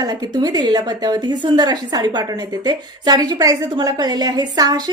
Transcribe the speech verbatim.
की तुम्ही दिलेल्या पत्त्यावरती ही सुंदर अशी साडी पाठवण्यात येते. साडीची प्राइस तुम्हाला कळलेली आहे सहाशे